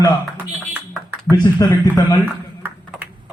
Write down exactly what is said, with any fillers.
വിശിഷ്ട വ്യക്തിത്വങ്ങൾ